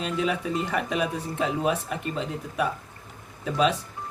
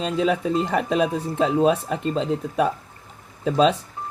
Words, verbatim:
Yang jelas terlihat telah tersingkat luas akibat dia tetap tebas.